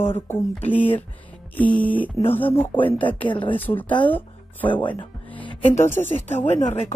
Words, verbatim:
por cumplir y nos damos cuenta que el resultado fue bueno. Entonces está bueno recordar